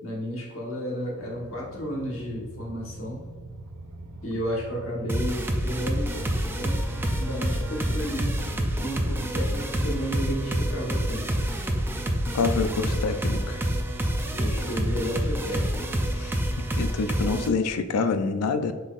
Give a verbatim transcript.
Na minha escola era eram quatro anos de formação, e eu acho que eu acabei pegando fundamentos de telefonia e o curso técnico que eu não me identificava tanto. Qual foi o curso técnico? Eu escolhi eletrotécnica. E tu, tipo, não se identificava em nada?